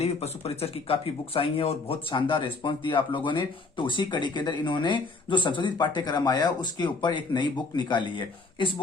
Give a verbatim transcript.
पशु परिचर की काफी बुक्स आई हैं और बहुत शानदार रिस्पांस दिया आप लोगों ने। तो उसी कड़ी के अंदर इन्होंने जो संशोधित पाठ्यक्रम आया उसके ऊपर एक नई बुक निकाली है। इस